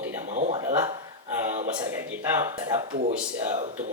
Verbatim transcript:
tidak mau adalah uh, masyarakat kita ada push uh, untuk